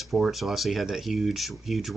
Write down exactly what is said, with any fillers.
support, so obviously he had that huge huge